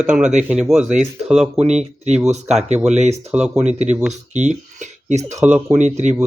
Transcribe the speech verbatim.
আমরা দেখে নেব যে স্থলকোণী ত্রিভুজ কাকে বলে, স্থলকোণী ত্রিভুজ কি, স্থলকোণী ত্রিভুজ